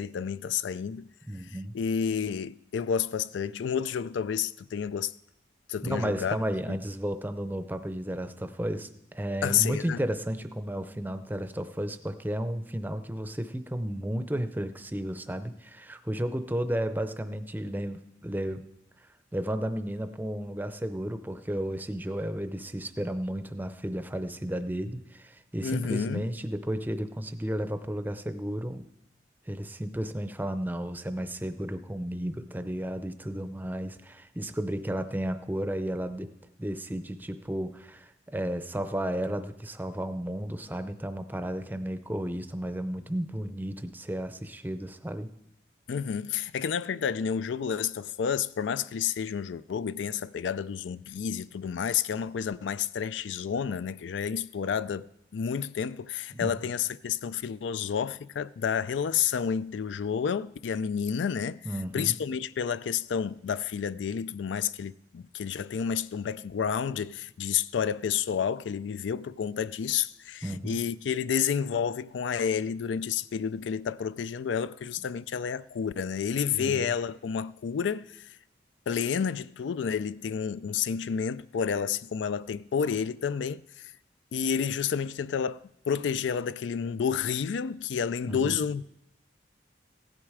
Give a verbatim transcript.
ele também tá saindo. Uhum. E eu gosto bastante. Um outro jogo, talvez, se tu tenha gostado. Não, mas calma aí, antes voltando no papo de The Last of Us, é assim, muito né? interessante como é o final do The Last of Us, porque é um final que você fica muito reflexivo, sabe? O jogo todo é basicamente le le levando a menina para um lugar seguro, porque esse Joel, ele se espera muito na filha falecida dele, e simplesmente, uhum. depois de ele conseguir levar para um lugar seguro, ele simplesmente fala, não, você é mais seguro comigo, tá ligado? E tudo mais. Descobrir que ela tem a cura e ela de decide, tipo, é, salvar ela do que salvar o mundo, sabe? Então é uma parada que é meio egoísta, mas é muito bonito de ser assistido, sabe? Uhum. É que na verdade, né, o jogo Last of Us, por mais que ele seja um jogo e tenha essa pegada dos zumbis e tudo mais, que é uma coisa mais trashzona, né, que já é explorada há muito tempo, ela tem essa questão filosófica da relação entre o Joel e a menina, né, Uhum. principalmente pela questão da filha dele e tudo mais, que ele, que ele já tem uma, um background de história pessoal que ele viveu por conta disso Uhum. e que ele desenvolve com a Ellie durante esse período que ele está protegendo ela, porque justamente ela é a cura, né? Ele vê Uhum. ela como a cura plena de tudo, né? Ele tem um, um sentimento por ela, assim como ela tem por ele também, e ele justamente tenta ela, proteger ela daquele mundo horrível, que além dos Uhum.